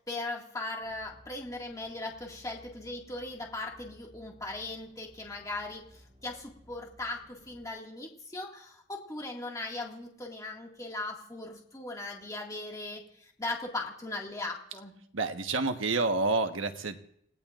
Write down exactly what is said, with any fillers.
per far prendere meglio la tua scelta ai tuoi genitori da parte di un parente che magari ti ha supportato fin dall'inizio, oppure non hai avuto neanche la fortuna di avere dalla tua parte un alleato? Beh, diciamo che io ho, grazie